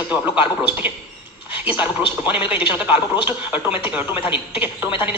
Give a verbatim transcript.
सकते हो आप लोग कार्बोप्रोस्ट, ठीक है। इस कार्बोप्रोस्ट वन एम एल का इंजेक्शन होता है कार्बोप्रोस्ट ट्रोमेथानिन, ठीक है। ट्रोमेथानिन